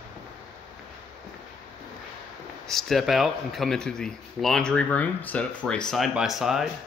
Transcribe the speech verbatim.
Step out and come into the laundry room, set up for a side-by-side.